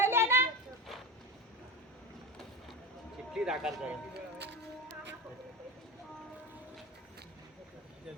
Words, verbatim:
કેટલી તાકાત છે